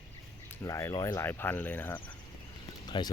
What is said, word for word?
หลายร้อยหลายพันเลยนะฮะ